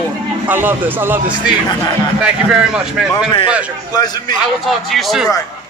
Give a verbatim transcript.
I love this. I love this, Steve. Thank you very much, man. It's been a pleasure. Pleasure meeting. I will talk to you soon. All right.